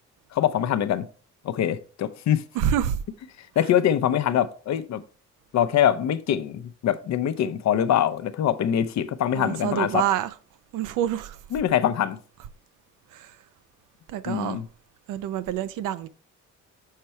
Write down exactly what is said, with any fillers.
เขาบอกฟังไม่ทันเหมือนกันโอเคจบแล้วคิดว่าตัวเองฟังไม่ทันแบบเอ้ยแบบเราแค่แบบไม่เก่งแบบยังไม่เก่งพอหรือเปล่าแต่เพื่อนบอกเป็นเนทีฟก็ฟังไม่ทันเหมือนกันต้องอ่านซับมันพูดไม่มีใครฟังทันแต่ก็เออดูมันเป็นเรื่องที่ดัง